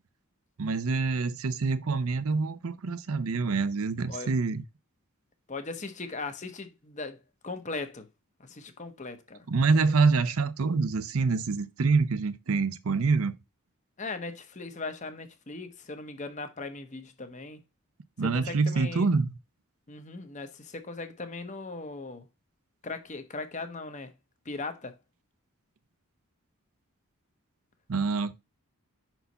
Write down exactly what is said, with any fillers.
Mas é, se você recomenda, eu vou procurar saber, ué. Às vezes deve Olha, ser. pode assistir, assiste da- completo. Assiste completo, cara. Mas é fácil de achar todos, assim, nesses streams que a gente tem disponível? É, Netflix, você vai achar na Netflix, se eu não me engano, na Prime Video também. Você Na consegue Netflix tem tudo? também. Uhum, né, se você consegue também no. Craque, craqueado não, né? Pirata. Ah,